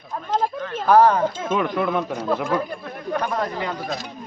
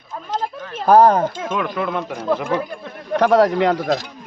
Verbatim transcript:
हा सोड सोड म्हणतो ना बघ खबराची मी आणतो तर